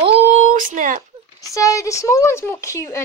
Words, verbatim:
Oh snap! So the small one's more cute.